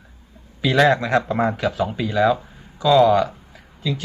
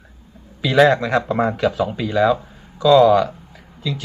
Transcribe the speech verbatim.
ปีแรกนะครับประมาณเกือบสองปีแล้วก็จริง